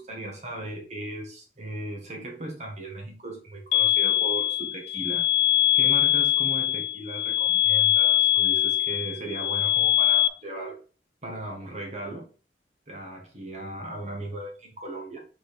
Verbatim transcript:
gustaría saber es, eh, sé que pues también México es muy conocido por su tequila. ¿Qué marcas como de tequila recomiendas o dices que sería bueno como para llevar para un regalo de aquí a, a un amigo de- en Colombia?